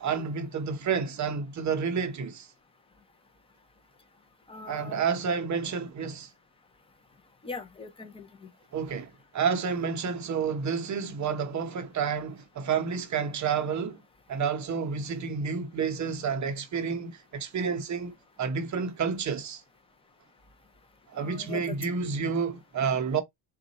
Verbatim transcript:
and with the friends and to the relatives. And Uh, as I mentioned, yes, yeah, you can continue. okay. As I mentioned, so this is what the perfect time uh, families can travel and also visiting new places and experiencing experiencing uh, different cultures, uh, Uh, which yeah, may that's gives you a lot